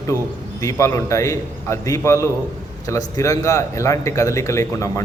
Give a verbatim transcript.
చుట్టూ దీపాలు ఉంటాయి. ఆ దీపాలు చాలా స్థిరంగా ఎలాంటి కదలిక లేకుండా